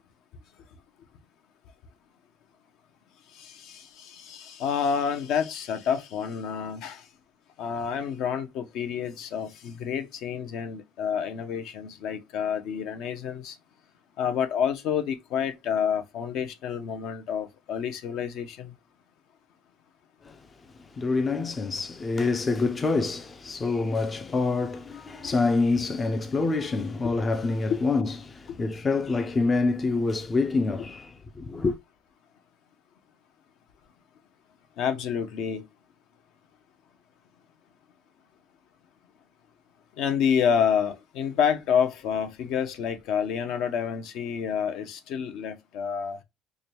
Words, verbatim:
Uh, that's a tough one. Uh, uh, I'm drawn to periods of great change and uh, innovations like uh, the Renaissance, uh, but also the quite uh, foundational moment of early civilization. The Renaissance is a good choice. So much art, science, and exploration all happening at once. It felt like humanity was waking up. Absolutely. And the uh, impact of uh, figures like uh, Leonardo da Vinci uh, is still left. Uh,